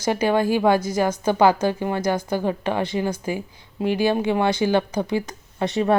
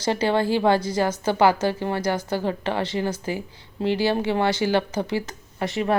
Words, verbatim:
लक्षात ठेवा, ही भाजी जास्त पातळ किंवा जास्त घट्ट अशी नसते, मीडियम किंवा अशी लपथपीत अशी भाजी